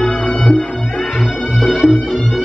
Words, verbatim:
(no speech)